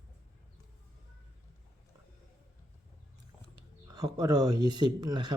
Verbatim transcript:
หกร้อยยี่สิบนะครับ